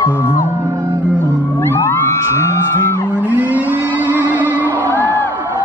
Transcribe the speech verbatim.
Tuesday morning.